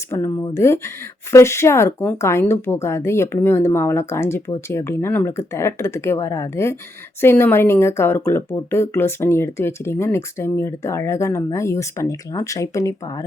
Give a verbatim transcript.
பண்ணும்போது ஃப்ரெஷ்ஷாக இருக்கும், காய்ந்தும் போகாது. எப்பவுமே வந்து மாவெல்லாம் காஞ்சி போச்சு அப்படின்னா நம்மளுக்கு திரட்டுறதுக்கே வராது. ஸோ இந்த மாதிரி நீங்கள் கவருக்குள்ளே போட்டு க்ளோஸ் பண்ணி எடுத்து வச்சிட்டிங்கன்னா நெக்ஸ்ட் டைம் எடுத்து அழகாக நம்ம யூஸ் பண்ணிக்கலாம். ட்ரை பண்ணி பாருங்கள்.